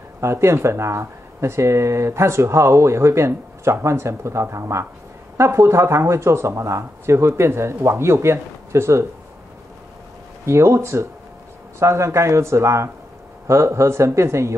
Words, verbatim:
呃淀粉啊，那些碳水化合物也会变转换成葡萄糖嘛。那葡萄糖会做什么呢？就会变成往右边，就是油脂，三酸甘油脂啦，合合成变成油。